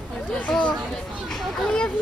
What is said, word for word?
Oh, we have